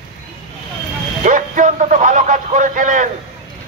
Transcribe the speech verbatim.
একটি অন্তত ভালো কাজ করেছিলেন।